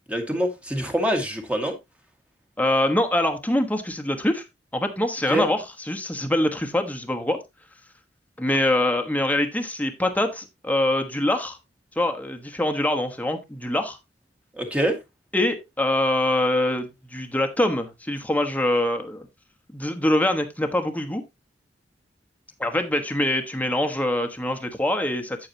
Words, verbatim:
directement. C'est du fromage, je crois, non? Euh, non, alors tout le monde pense que c'est de la truffe. En fait, non, c'est Ok. rien à voir. C'est juste, ça s'appelle la truffade, je sais pas pourquoi. Mais, euh, mais en réalité, c'est patates, euh, du lard. Tu vois, euh, différent du lard, non, c'est vraiment du lard. Ok. Et euh, du, de la tome. C'est du fromage euh, de, de l'Auvergne qui n'a pas beaucoup de goût. Et en fait, bah, tu mets, tu mélanges, euh, tu mélanges les trois et ça te